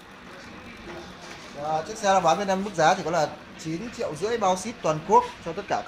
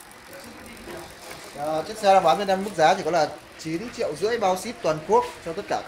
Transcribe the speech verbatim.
À, chiếc xe đang bán bên em mức giá chỉ có là chín triệu rưỡi bao ship toàn quốc cho tất cả